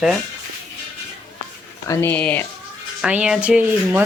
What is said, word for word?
અને અહીંયા છે એ